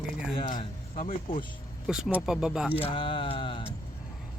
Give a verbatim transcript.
Ganyan. Yan. Saan mo i-push? Push mo pababa. Yan.